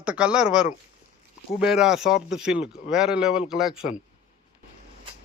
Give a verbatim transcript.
Colour வரும். Kubera soft silk வேறு level collection.